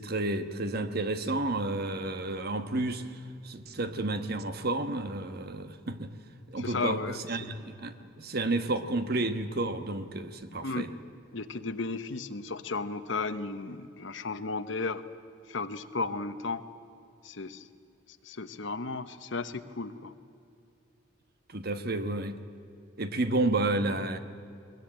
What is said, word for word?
très, très intéressant. Euh, en plus, ça te maintient en forme. Euh, on C'est peut ça, pas, ouais. c'est un, c'est un effort complet du corps, donc euh, c'est Hmm. parfait. Il y a que des bénéfices, une sortie en montagne, une- un changement d'air, faire du sport en même temps. C'est c'est- c'est vraiment, c'est assez cool, quoi. Tout à fait, oui. Et puis bon, bah, la,